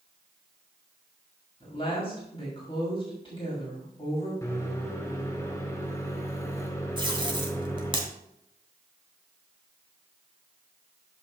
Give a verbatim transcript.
At last they closed together over